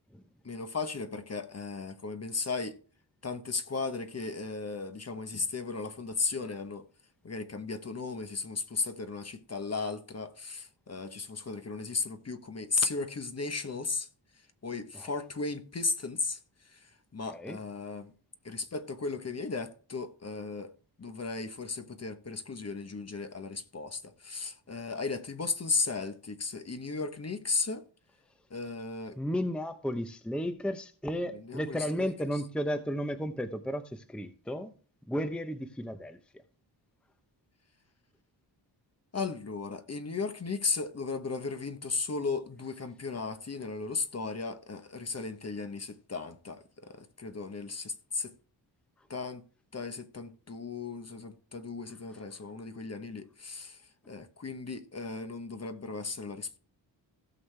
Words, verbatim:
Meno facile perché, eh, come ben sai, tante squadre che, eh, diciamo, esistevano alla fondazione hanno magari cambiato nome, si sono spostate da una città all'altra. Eh, ci sono squadre che non esistono più come Syracuse Nationals o i Fort Wayne Pistons, ma Ok. eh, rispetto a quello che mi hai detto, eh, dovrei forse poter per esclusione giungere alla risposta. Eh, hai detto i Boston Celtics, i New York Knicks, eh, Minneapolis Lakers e Minneapolis letteralmente non Lakers. ti ho detto il nome completo, però c'è scritto Guerrieri di Filadelfia. Allora, i New York Knicks dovrebbero aver vinto solo due campionati nella loro storia, eh, risalenti agli anni settanta. Eh, credo nel se- settanta e settantuno, settantadue, settantatré, insomma, uno di quegli anni lì. Eh, quindi eh, non dovrebbero essere la risposta.